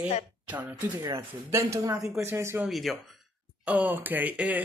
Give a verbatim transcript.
E ciao a tutti ragazzi, bentornati in questo nuovo video. Ok, e